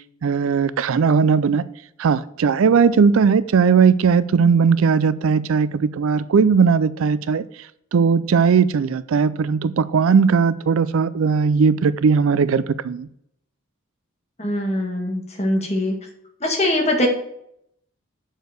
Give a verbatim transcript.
अ, खाना-वाना बनाए हाँ, चाय-वाय चलता है, चाय-वाय क्या है तुरंत बन के आ जाता है, चाय कभी-कभार कोई भी बना देता है चाय, तो चाय चल जाता है, परंतु पकवान का थोड़ा-सा अ, ये प्रक्रिया हमारे घर पे कम है। हुँ, समझी। अच्छा ये बताइए